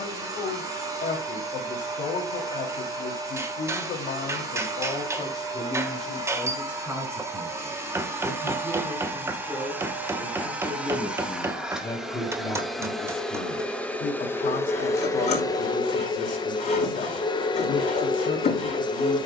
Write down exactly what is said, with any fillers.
Mindful effort of the stoical ethic was to free the mind from all such delusion and its consequences, and to give it instead an equanimity that could not be destroyed, a constant strive for this existence itself, with the certainty of losing